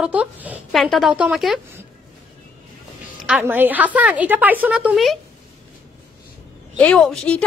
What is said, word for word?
তো প্যান্টটা দাও তো আমাকে। আর হাসান এটা পাইছো না তুমি? এই